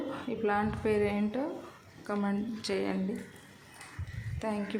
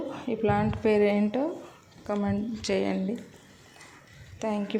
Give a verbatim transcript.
ఈ ప్లాంట్ పేరు ఏంటో కమెంట్ చేయండి. Thank you.